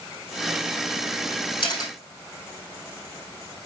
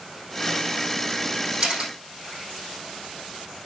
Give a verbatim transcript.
(no speech)